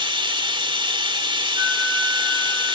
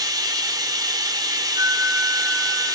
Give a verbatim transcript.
(no speech)